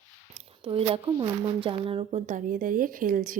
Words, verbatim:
তো ওই দেখো মাম্মাম জানলার উপর দাঁড়িয়ে দাঁড়িয়ে খেলছে।